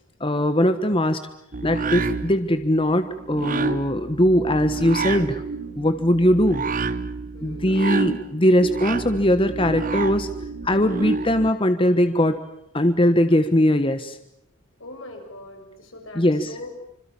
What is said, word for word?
Uh, one of them asked that if they did not uh, do as you said, what would you do? The the response of the other character was, I would beat them up until they got until they gave me a yes. Oh my god. So that's Yes. so